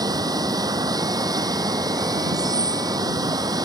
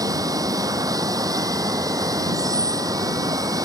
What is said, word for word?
(no speech)